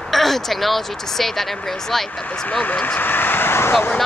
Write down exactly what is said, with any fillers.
technology to save that embryo's life at this moment, but we're not